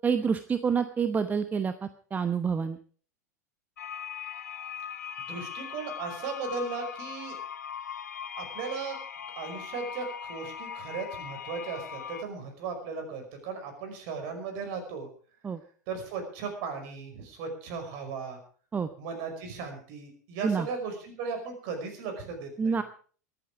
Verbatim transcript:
काही दृष्टिकोनात काही बदल केला का त्या अनुभवाने? दृष्टिकोन असा बदलला, की आपल्याला आयुष्यात ज्या गोष्टी खऱ्याच महत्त्वाच्या असतात, त्याचं महत्त्व आपल्याला कळतं. कारण आपण शहरांमध्ये राहतो, हो, तर स्वच्छ पाणी, स्वच्छ हवा, हो. मनाची शांती या हो ना. सगळ्या गोष्टींकडे आपण कधीच लक्ष देत नाही. नाही.